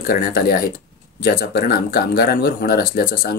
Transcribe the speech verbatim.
करण्यात आले आहेत, ज्याचा परिणाम कामगारांवर होणार असल्याचं सांग